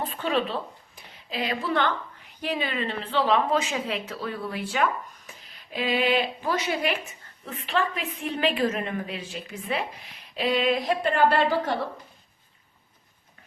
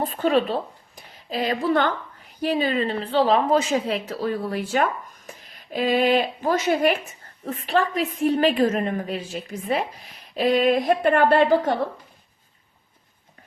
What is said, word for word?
kurudu. Buna yeni ürünümüz olan Wash Effect'i uygulayacağım. Wash Effect ıslak ve silme görünümü verecek bize. Hep beraber bakalım.